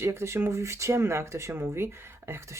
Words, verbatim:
jak to się mówi, w ciemno, jak to się mówi, jak to się